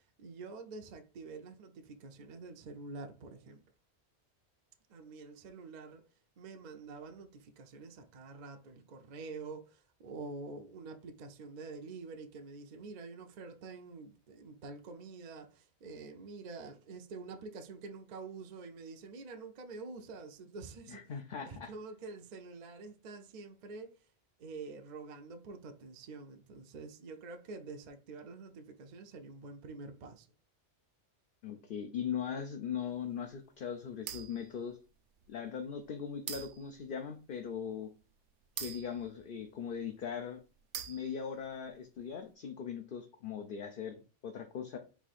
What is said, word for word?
Yo desactivé las notificaciones del celular, por ejemplo. A mí el celular me mandaba notificaciones a cada rato, el correo o una aplicación de delivery que me dice, mira, hay una oferta en, en tal comida, eh, mira, este, una aplicación que nunca uso y me dice, mira, nunca me usas. Entonces, es como que el celular está siempre eh, rogando por tu atención. Entonces, yo creo que desactivar las notificaciones sería un buen primer paso. Ok, ¿y no has, no, no has escuchado sobre esos métodos? La verdad no tengo muy claro cómo se llaman, pero que digamos, eh, como dedicar media hora a estudiar, cinco minutos como de hacer otra cosa